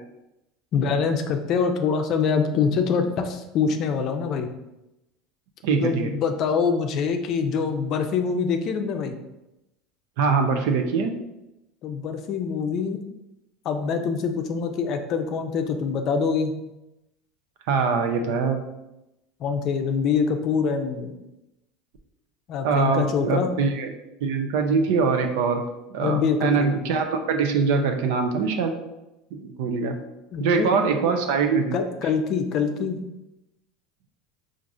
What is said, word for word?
Balance करते हैं। और थोड़ा सा मैं अब तुमसे थोड़ा टफ पूछने वाला हूँ ना भाई। ठीक है, तो ठीक है। बताओ मुझे कि जो बर्फी मूवी देखी है तुमने भाई? हाँ हाँ, बर्फी देखिए। तो बर्फी मूवी, अब मैं तुमसे पूछूंगा कि एक्टर कौन थे तो तुम बता दोगे। हाँ, ये तो है। कौन थे? रणबीर कपूर एंड आ, प्रियंका चोपड़ा। प्रिय- प्रियंका जी थी और एक और रणबीर अ, कपूर। एना क्या तो उनका डिसूजा करके नाम था ना शायद। भूल गया। जो एक नहीं, और एक और साइड में थे। कल कल की कल की